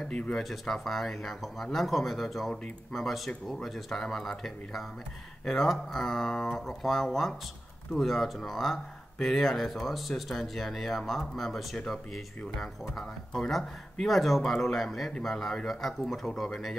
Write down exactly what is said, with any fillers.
the register file in Lancoma. Lancoma the job the membership register Malate Vitame. Error require once to the Genoa, Peria or system Gianema, membership of P H P Lancoma. However, Piva Joe Balo Lamlet, the Malawi Akumoto Venea.